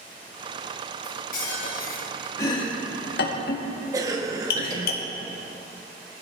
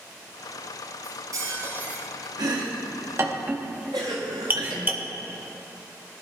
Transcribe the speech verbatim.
(no speech)